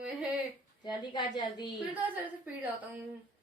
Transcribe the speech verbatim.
जल्दी कर जल्दी फिर तो सर से स्पीड आता हूँ।